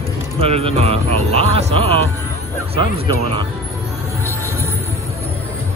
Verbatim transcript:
Better than a, a loss. Uh-oh. Something's going on.